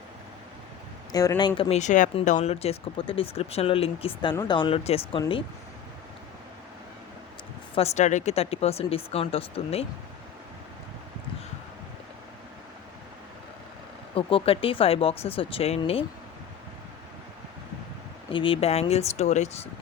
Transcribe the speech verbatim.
ఎవరైనా ఇంకా మీషో యాప్ని డౌన్లోడ్ చేసుకోకపోతే డిస్క్రిప్షన్లో లింక్ ఇస్తాను, డౌన్లోడ్ చేసుకోండి. ఫస్ట్ ఆర్డర్కి థర్టీ పర్సెంట్ డిస్కౌంట్ వస్తుంది. ఒక్కొక్కటి ఫైవ్ బాక్సెస్ వచ్చేయండి. ఇవి బ్యాంగిల్ స్టోరేజ్